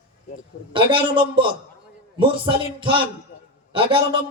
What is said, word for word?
এগারো নম্বর মুরসালিন খান, এগারো নম্বর